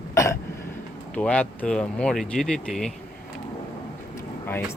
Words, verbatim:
तो at uh, more rigidity, I